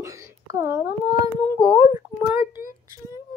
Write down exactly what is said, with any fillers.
Cara, mas não gosto mais de ti.